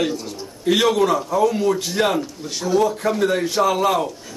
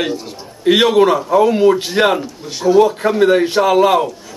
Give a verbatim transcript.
iyaguna aw muujiyaan kuwa kamid ah insha Allah